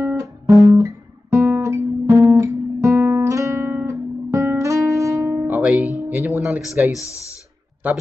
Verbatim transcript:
Okay, yan yung unang licks guys.